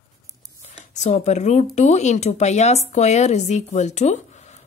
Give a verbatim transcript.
So, அப்போ root two into pi r square is equal to